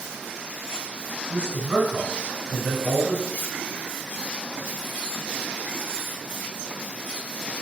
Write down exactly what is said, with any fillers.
This is vertical. And then all this